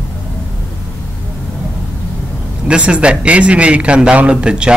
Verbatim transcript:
This is the easy way you can download the Java